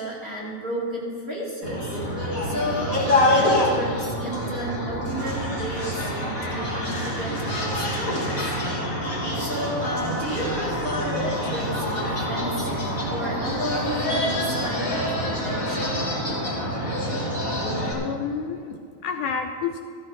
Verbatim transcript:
and broken phrases. So it turns into ordinary days So uh, do you prefer trips with friends or alone style of adventure? Um, I had to